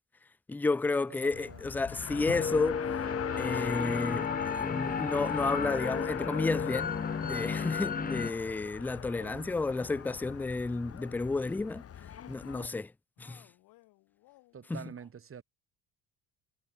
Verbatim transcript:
Y yo creo que, eh, o sea, si eso eh, no, no habla, digamos, entre comillas, bien de, de la tolerancia o la aceptación del, de Perú o de Lima, no, no sé. Totalmente cierto.